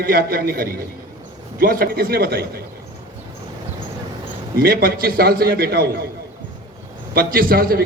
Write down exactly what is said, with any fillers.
आज तक नहीं करी है। जो सट किसने बताई? मैं पच्चीस साल से यहाँ बैठा हूँ, पच्चीस साल से